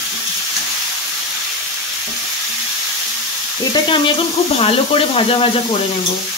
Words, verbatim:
এটাকে আমি এখন খুব ভালো করে ভাজা ভাজা করে নেব।